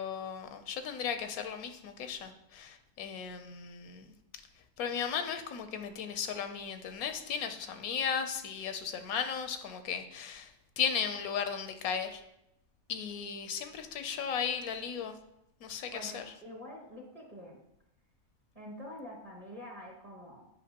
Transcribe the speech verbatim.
yo tendría que hacer lo mismo que ella. Eh, pero mi mamá no es como que me tiene solo a mí, ¿entendés? Tiene a sus amigas y a sus hermanos, como que tiene un lugar donde caer. Y siempre estoy yo ahí, la ligo, no sé qué hacer. Igual, viste que en todas las familias hay como